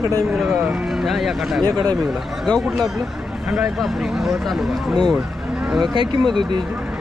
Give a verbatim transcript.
टायमिंगला का एका टायमिंगला गाव कुठलं आपलं? खंडाळे पापरी मोहोळ तालुका मोहोळ. काय किंमत होती याची?